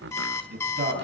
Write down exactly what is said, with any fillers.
It's done.